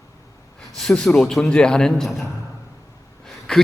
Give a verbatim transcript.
스스로 존재하는 자다.